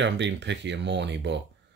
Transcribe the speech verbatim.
I'm being picky and moany, but